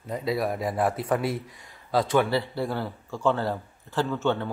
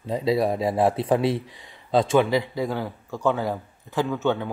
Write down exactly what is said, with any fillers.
Đấy, đây là đèn uh, Tiffany uh, chuồn đây, đây là có con này là thân con chuồn này.